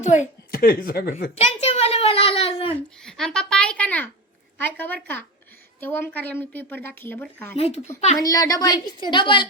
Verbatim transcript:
त्यांचे बोले बोलायला अजून आणि पप्पा ऐका ना ऐका बर का ते ओमकारला मी पेपर दाखवला बर का म्हणलं डबल डबल